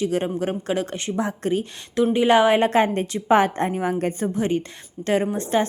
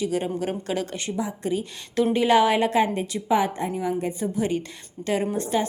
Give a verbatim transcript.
गरम गरम कडक अशी भाकरी, तोंडी लावायला कांद्याची पात आणि वांग्याचं भरीत. तर मस्त